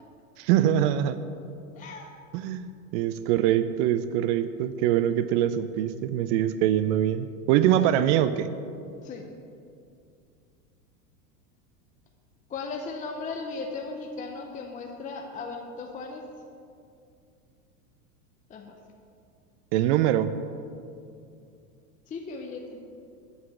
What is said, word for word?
Es correcto, es correcto. Qué bueno que te la supiste. Me sigues cayendo bien. ¿Última para mí o qué? ¿Cuál es el nombre del billete mexicano que muestra a Benito Juárez? Ajá. El número. Sí, qué billete.